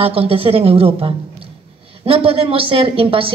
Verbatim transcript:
a acontecer en Europa. Non podemos ser impasibles